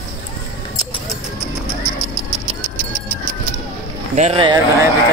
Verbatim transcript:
डर रहा है यार बनाए